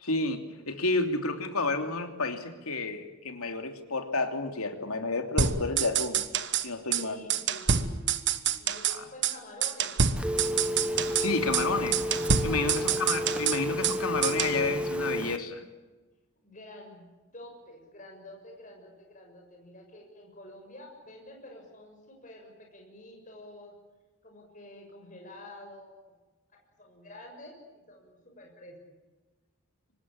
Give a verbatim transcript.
Sí, es que yo, yo creo que Ecuador es uno de los países que, que mayor exporta atún, ¿cierto? Hay mayores productores de atún, si no estoy mal. Sí, camarones. Me imagino que esos camarones, me imagino que esos camarones allá deben ser una belleza.